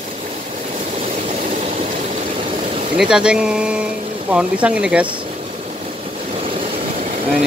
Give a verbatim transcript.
Ini cacing pohon pisang ini guys.